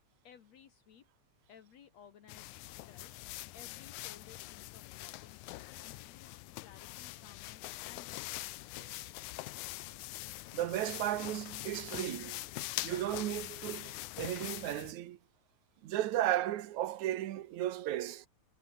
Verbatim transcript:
Every sweep, every organized shelf, every folded piece of clothing contributes to clarity, calmness, and efficiency. The best part is it's free. You don't need to anything fancy. Just the habit of caring your space.